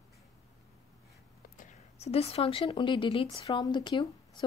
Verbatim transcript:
So this function only deletes from the queue. So